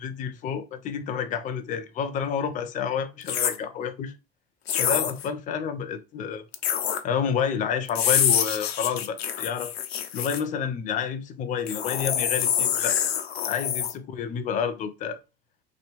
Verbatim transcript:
الفيديو لفوق وتيجي أنت مرجّعه له تاني، بافضل أنا هو ربع ساعة ويحوش أنا أرجّعه ويحوش. فده الأطفال فعلًا بقت هو موبايل، عايش على موبايل وخلاص بقى، يعرف لغاية مثلًا يع يمسك موبايلي، موبايلي يا ابني غالي كتير، لأ، عايز يمسكه ويرميه في الأرض وبتاع.